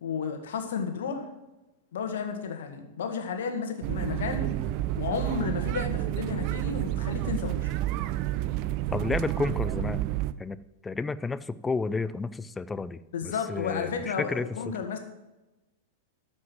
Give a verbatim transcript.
وتحصن بتروح. بابجي عملت كده حاليا. بابجي حاليا مسكت المكان وعمر ما في لعبه في الدنيا هتيجي تخليك تنسى وشك. طب لعبة كونكر زمان كانت تقريبا في نفس القوة ديت ونفس السيطرة دي، بس بالظبط. وعلى آه، مش فكره فاكر ايه هو في كونكر الصوت. مثلا